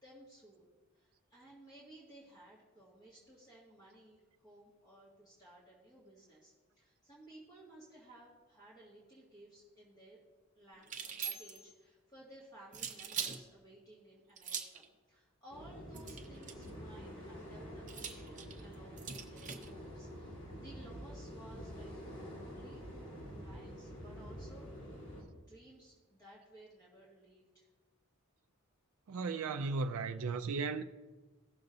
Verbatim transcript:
them soon. And maybe they had promised to send money home or to start a new business. Some people must have had a little gifts in their lang- luggage for their family members awaiting in America. All those things might have left a footprint along with their hopes. The loss was like not only lives but also dreams that were never lived. Oh, yeah, you are right, Jhansi. And